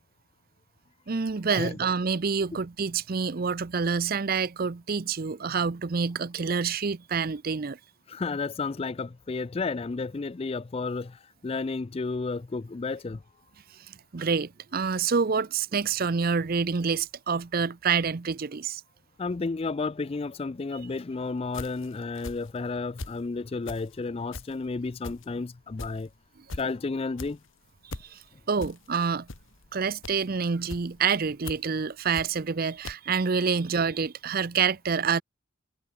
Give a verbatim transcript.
Mm, well, uh, maybe you could teach me watercolors and I could teach you how to make a killer sheet pan dinner. That sounds like a fair trade. I'm definitely up for learning to uh, cook better. Great. Uh, so, what's next on your reading list after Pride and Prejudice? I'm thinking about picking up something a bit more modern, and if I have, I'm little lighter in Austin, maybe sometimes by Kyle Technology. Oh, uh, Clasted Ninja. I read Little Fires Everywhere and really enjoyed it. Her character are